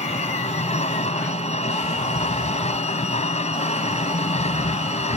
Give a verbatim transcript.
(no speech)